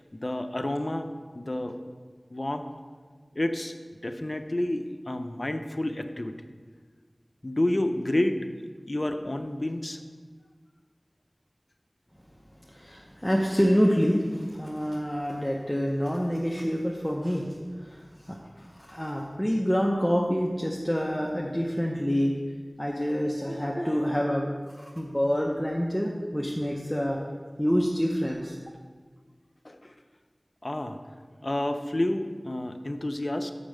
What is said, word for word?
The aroma, the warmth, it's definitely a mindful activity. Do you grade your own beans? Absolutely, uh, that uh, non-negotiable for me. Uh, uh, pre-ground coffee is just uh, a different league. I just have to have a bar grinder, which makes a huge difference. Ah, a flu uh, enthusiast.